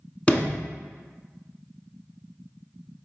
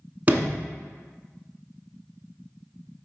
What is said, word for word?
(no speech)